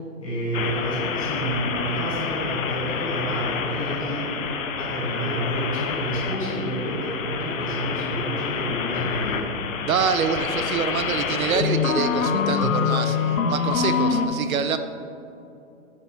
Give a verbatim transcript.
e si manifesta nella letteratura dei vari, quella di attribuire diciamo, responsabilimente tutto che siamo sicuri que Dale, bueno, yo sigo armando el itinerario y te iré consultando por más, más consejos, así que habla.